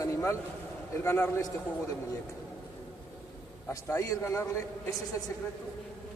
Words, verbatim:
animal es ganarle este juego de muñeca. Hasta ahí es ganarle, ese es el secreto.